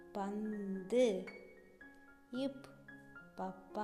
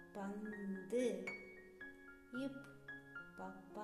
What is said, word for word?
பந்து. இப் பப்பா